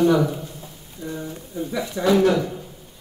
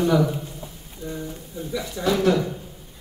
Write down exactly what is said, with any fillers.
البحث علما